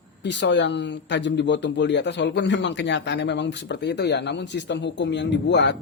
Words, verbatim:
pisau yang tajam di bawah tumpul di atas, walaupun memang kenyataannya memang seperti itu ya, namun sistem hukum yang dibuat